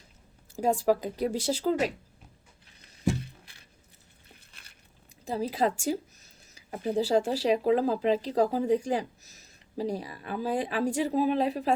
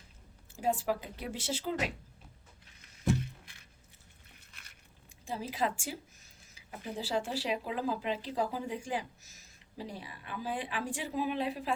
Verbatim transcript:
গাছ পাকা, কেউ বিশ্বাস করবে? তো আমি খাচ্ছি, আপনাদের সাথেও শেয়ার করলাম। আপনারা কি কখনো দেখলেন মানে আমি আমি যেরকম আমার লাইফে